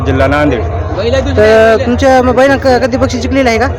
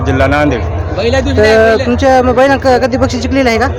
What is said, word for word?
जिल्हा नांदेड. तर तुमच्या बैलांना कधी बक्षीस जिंकलेलं आहे का?